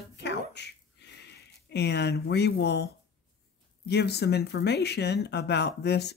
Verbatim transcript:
couch. And we will give some information about this